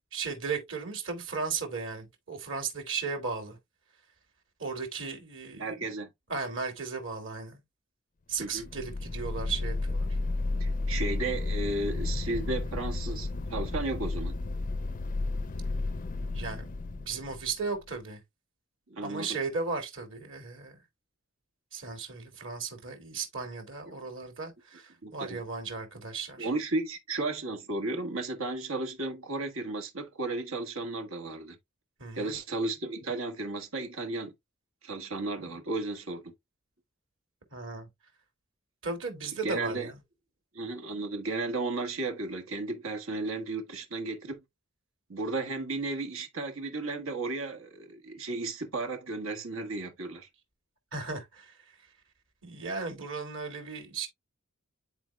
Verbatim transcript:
Şey direktörümüz tabii Fransa'da yani. O Fransa'daki şeye bağlı. Oradaki Merkeze. e, aynen, merkeze bağlı aynen. Hı Sık hı. sık gelip gidiyorlar, şey yapıyorlar. Şeyde e, sizde Fransız çalışan yok o zaman. Yani bizim ofiste yok tabii. Ama Anladım. şeyde var tabii. e, sen söyle, Fransa'da, İspanya'da, oralarda var Muhtemelen. yabancı arkadaşlar. Onu şu, hiç, şu açıdan soruyorum. Mesela daha önce çalıştığım Kore firmasında Koreli çalışanlar da vardı. Hı Ya da hı. çalıştığım İtalyan firmasında İtalyan çalışanlar da vardı. O yüzden sordum. Ha. Tabii tabii bizde de var Genelde ya. hı hı, anladım. Genelde onlar şey yapıyorlar. Kendi personellerini de yurt dışından getirip burada hem bir nevi işi takip ediyorlar hem de oraya e, şey istihbarat göndersinler diye yapıyorlar. Yani buranın öyle bir